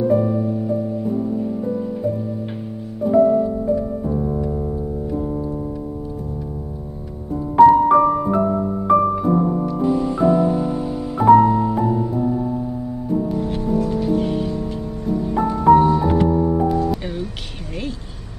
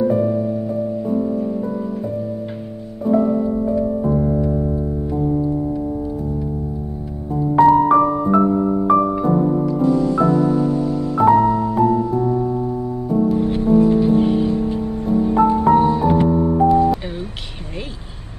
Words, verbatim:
Okay,